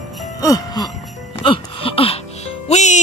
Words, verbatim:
Wih.